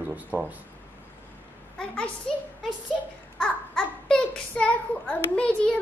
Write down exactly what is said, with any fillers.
Stars. I, I see, I see a, a big circle, a medium